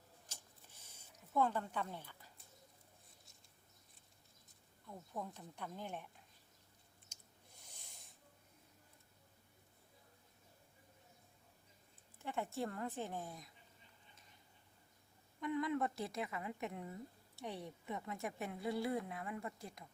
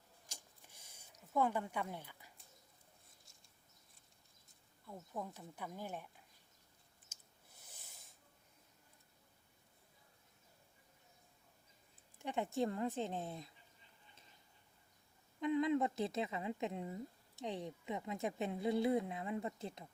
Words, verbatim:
พวงต่ำๆนี่แหละเอาพวงต่ำๆนี่แหละถ้าถ้าจิ้มมั้งสิเนี่ยมันมันบดติดเลยค่ะมันเป็นไอ้เปลือกมันจะเป็นลื่นๆนะมันบดติดหรอก